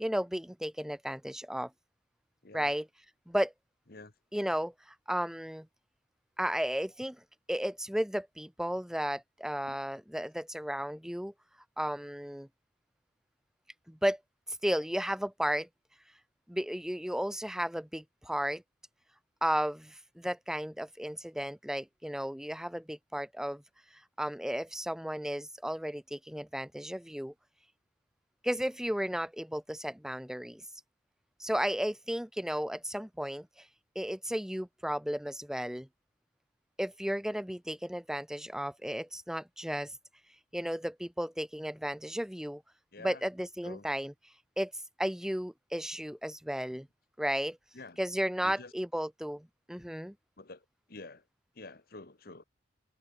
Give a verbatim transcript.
you know, being taken advantage of, Yeah. right? But Yeah. you know, um I, I think i- it's with the people that uh that, that's around you. Um but still you have a part, b- you you also have a big part of that kind of incident. Like, you know, you have a big part of, um if someone is already taking advantage of you, because if you were not able to set boundaries. So i i think, you know, at some point, i- it's a you problem as well. If you're gonna be taken advantage of, i- it's not just, you know, the people taking advantage of you, but Yeah. at the same True. time, it's a you issue as well, right? Yeah. Because you're You not just able to. Mm-hmm. but the, yeah. Yeah. True. True.